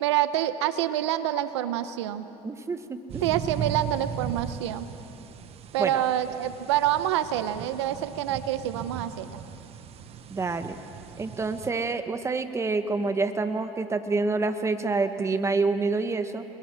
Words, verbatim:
Mira, estoy asimilando la información. Estoy asimilando la información. Pero bueno, eh, pero vamos a hacerla. Debe ser que no la quiere decir, vamos a hacerla. Dale. Entonces, vos sabés que como ya estamos, que está teniendo la fecha de clima y húmedo y eso,